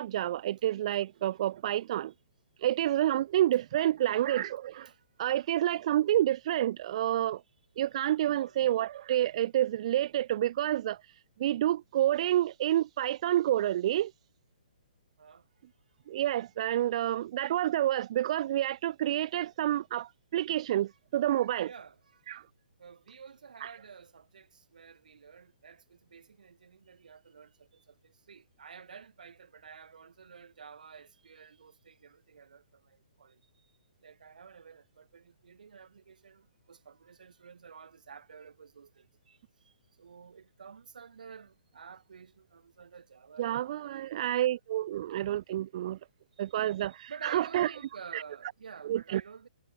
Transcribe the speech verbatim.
Java. It is like uh, for Python. It is something different language. Uh, it is like something different. Uh, you can't even say what i- it is related to, because uh, we do coding in Python code only. Yes, and um, that was the worst because we had to create it some applications to the mobile. Yeah, uh, we also had uh, subjects where we learned that's it's basic in engineering that you have to learn certain subjects. See, I have done Python, but I have also learned Java, S Q L, those things, everything I learned from my college. Like I have an awareness, but when you're creating an application, because computer science students are all just app developers, those things. So it comes under app creation comes under Java, I Java, believe. I, I don't, I don't think more because uh, But I after don't think, uh, yeah, but I everything. don't think.